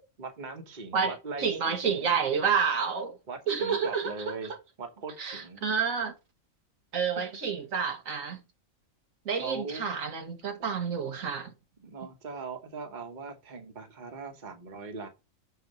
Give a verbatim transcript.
วัดน้ำขิงวัดวัดไร่ขิงน้อยขิขิงงใหญ่หรือเปล่าวัดขิงจัดเลยวัดโคตรขิงอ่าเออวัดขิงจัดอ่ะได้เขายินค่ะอันนั้นก็ตามอยู่ค่ะเนาะเจ้าเจ้าอาวาสแห่งบาคาร่าสามร้อยล้าน